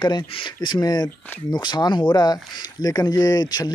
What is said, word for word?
करें, इसमें नुकसान हो रहा है, लेकिन ये छली